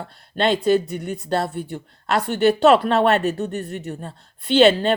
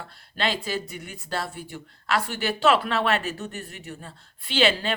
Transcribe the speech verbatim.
now you take delete that video. As we dey talk now, while I dey do this video now, fear never